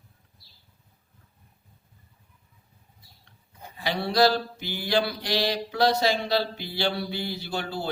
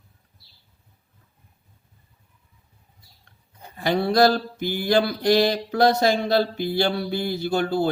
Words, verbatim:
angle P M A plus angle P M B is equal to